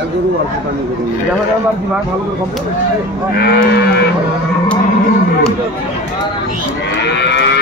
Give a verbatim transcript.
গরু অল্প পানি গরু যেমন আমার দিমাগ ভালো করে কমপ্লিট